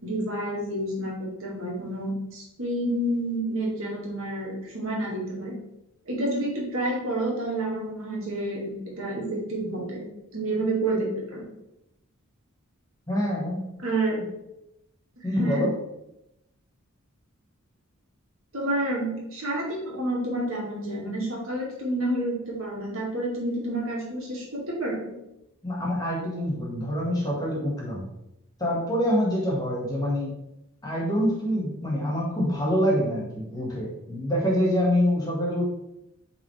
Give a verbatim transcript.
Device use না করতে হয়, কোনো স্ক্রিনের যেন তোমার সময় না দিতে হয়, এটা যদি একটু ট্রাই করো তাহলে আমার মনে হয় যে এটা ইফেক্টিভ হবে। তুমি এভাবে করে দেখতে পারো। হ্যাঁ। আর হুম, হ্যাঁ, বলো। তোমার সারাদিন অ- তোমার কেমন যায়? মানে সকালে তো তুমি না হলে উঠতে পারো না, তারপরে তুমি কি তোমার কাজগুলো শেষ করতে পারো? না, আমি আরেকটা জিনিস বলি, ধরো আমি সকালে উঠলাম, তারপরে আমার যেটা হয় যে মানে আই ডোন্ট ফিল, মানে আমার খুব ভালো লাগে না আর কি উঠে। দেখা যায় যে আমি সকালে